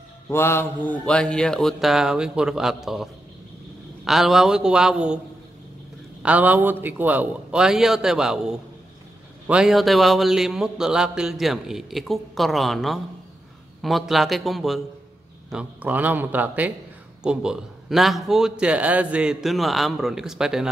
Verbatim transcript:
Wahu wahia utawi huruf athof. Al wawu iku wawu. Al wawu iku wawu. Wahia utawi wawu. Wahia utawi wawu limut mutlaqil jam'i. Iku krana mutlaqe kumpul. No, krana mutlaqe kumpul. Nahwu ja'a Zaidun wa Amrun iku sepadane